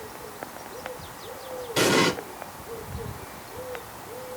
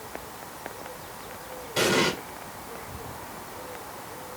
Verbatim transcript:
(no speech)